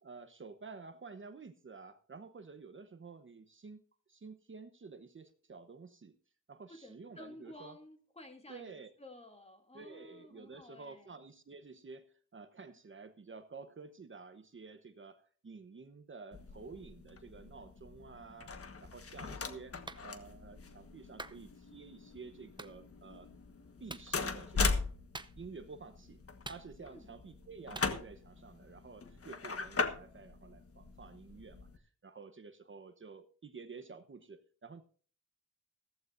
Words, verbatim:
呃，手办啊，换一下位子啊，然后或者有的时候你新新添置的一些小东西，然后或者实用的，你比灯如说光换一下颜对，色，对，哦，有的很好哎。时候放一些这些，呃，看起来比较高科技的啊，一些这个影音的投影的这个闹钟啊，然后像一些，呃，墙壁上可以贴一些这个，呃，壁式的这个音乐播放器，它是像嗯。墙壁贴一样贴在墙上的，然后又可以连着 WiFi，然后来放放音乐嘛，然后这个时候就一点点小布置，然后